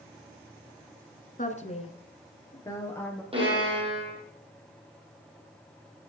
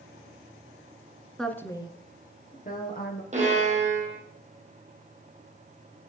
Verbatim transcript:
Loved me, though I'm